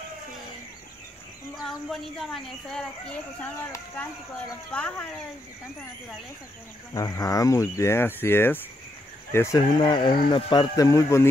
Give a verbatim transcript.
Sí. Un, un bonito amanecer aquí, escuchando los cánticos de los pájaros y tanta naturaleza que se encuentra. Ajá, muy bien, así es. Esa es una, es una parte muy bonita.